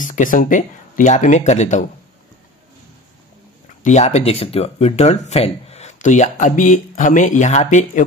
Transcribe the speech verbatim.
Question पे, तो यहाँ पे मैं कर लेता हूं। तो यहाँ पे देख सकते हो विड्रॉल फेल्ड। तो या अभी हमें यहाँ पे